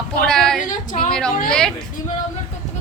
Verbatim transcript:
পাপড় আর ডিমের অমলেট। ডিমের অমলেট